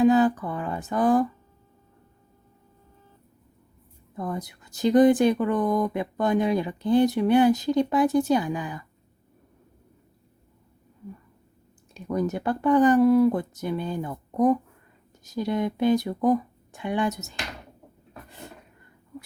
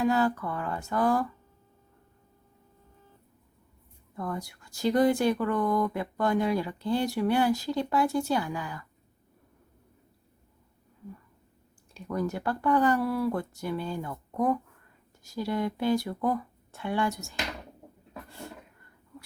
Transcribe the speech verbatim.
하나 걸어서 넣어주고 지그재그로 몇 번을 이렇게 해주면 실이 빠지지 않아요. 그리고 이제 빡빡한 곳쯤에 넣고 실을 빼주고 잘라주세요.